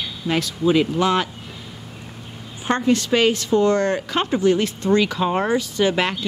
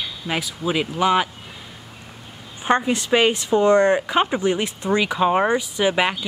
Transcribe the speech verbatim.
Nice wooded lot. Parking space for comfortably at least three cars to back